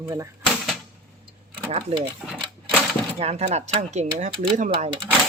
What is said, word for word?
กันนะงัดเลยงานถนัดช่างเก่งนะครับหรือทำลายเนี่ย